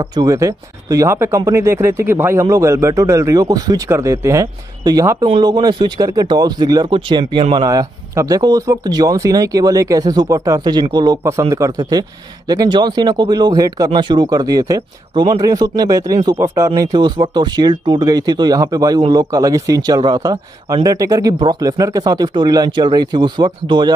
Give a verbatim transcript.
चुके थे। तो यहाँ पे कंपनी देख रही थी कि भाई हम लोग अल्बर्टो डेल रियो को स्विच कर देते हैं। तो यहाँ पे उन लोगों ने स्विच करके डॉल्फ जिगलर को चैंपियन बनाया। अब देखो उस वक्त जॉन सीना ही केवल एक ऐसे सुपरस्टार थे जिनको लोग पसंद करते थे, लेकिन जॉन सीना को भी लोग हेट करना शुरू कर दिए थे। रोमन रेंस उतने बेहतरीन सुपरस्टार नहीं थे उस वक्त और शील्ड टूट गई थी, तो यहाँ पे भाई उन लोग का अलग ही सीन चल रहा था। अंडरटेकर की ब्रॉक लेसनर के साथ स्टोरी लाइन चल रही थी उस वक्त। दो हजार